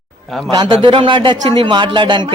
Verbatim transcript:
అంత దూరం నాటి వచ్చింది మాట్లాడడానికి.